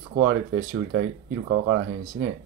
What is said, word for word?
救われて修理隊いるか分からへんしね。